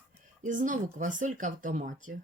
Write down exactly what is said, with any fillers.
І знову квасолька в томаті.